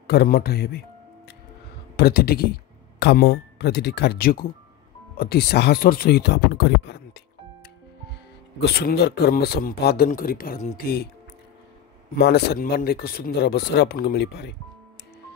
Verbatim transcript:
कर्मठ हेबे। प्रतिटी काम प्रतिटी कार्य को अति साहसर सहित आपन करि पारंती, एक सुंदर कर्म संपादन करि पारंती, मान सम्मान एक सुंदर अवसर आपन को मिली पारे।